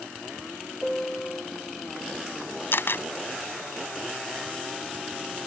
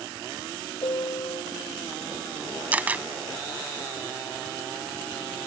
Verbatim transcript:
(no speech)